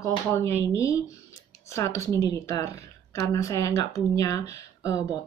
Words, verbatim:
Alkoholnya ini seratus mililiter. Karena saya nggak punya uh, botol